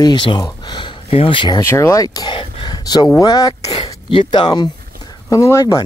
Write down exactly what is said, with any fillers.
So, you know, share and share like. So whack your thumb on the like button.